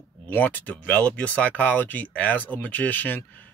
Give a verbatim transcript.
want to develop your psychology as a magician,